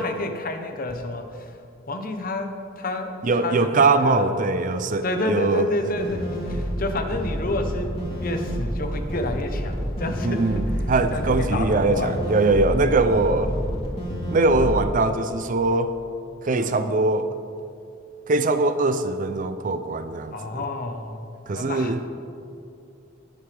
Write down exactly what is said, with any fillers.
还可以开那个什么，忘记他他有有 God mode， 对，有是，对对对对对对对，就反正你如果是越死就会越来越强，这样子。嗯，他的攻击力越来越强，有有有，那个我那个我有玩到，就是说可以差不多可以超过二十分钟破关这样子。哦。可是